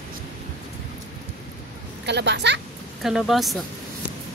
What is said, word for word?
Kalabasa? Kalabasa.